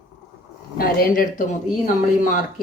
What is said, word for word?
അരേൻ്റെ അടുത്ത് ഈ നമ്മൾ ഈ മാർക്ക്